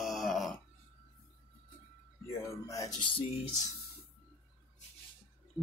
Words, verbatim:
Uh, Your Majesties.